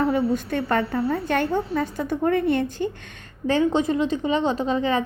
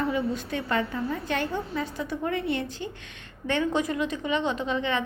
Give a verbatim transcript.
তাহলে বুঝতেই পারতাম না। যাই হোক, নাস্তা তো করে নিয়েছি। দেন কচুরলতিগুলো গতকালকে রাত